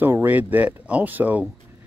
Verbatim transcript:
read that also